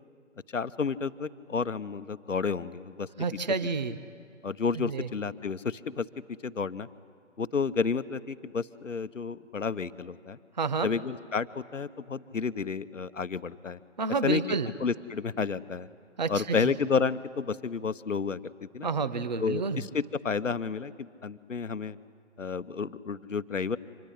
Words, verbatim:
अ, चार सौ मीटर तक और हम मतलब दौड़े होंगे बस के अच्छा जी। पीछे-पीछे और ज़ोर-ज़ोर से जी। चिल्लाते हुए। सोचिए बस के पीछे दौड़ना, वो तो गनीमत रहती है कि बस अ, जो बड़ा व्हीकल होता है, हाँ, जब एक हाँ। बार स्टार्ट होता है तो बहुत धीरे-धीरे अ, आगे बढ़ता है। हाँ, हाँ, ऐसा नहीं कि बिल्कुल। फुल स्पीड में आ जाता है और अच्छा पहले जी। के दौरान की तो बसें भी बहुत स्लो हुआ करती थी ना, हाँ, हाँ, बिल्कुल, तो बिल्कुल। इस चीज़ का फ़ायदा हमें मिला कि अंत में हमें अ, ब र जो ड्राइवर